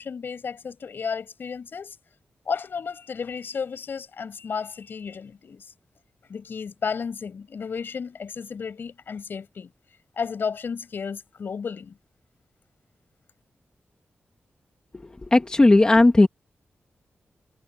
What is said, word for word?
based access to A R experiences, autonomous delivery services, and smart city utilities. The key is balancing innovation, accessibility, and safety as adoption scales globally. Actually, I'm thinking